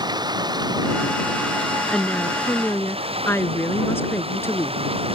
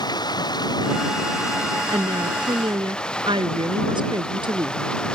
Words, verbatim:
And now, Cornelia, I really must beg you to leave me.